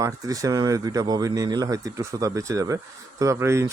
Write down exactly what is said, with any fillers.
আটত্রিশ M M এর দুইটা ববিন নিয়ে নিলে হয়তো একটু সুতা বেঁচে যাবে। তবে আপনার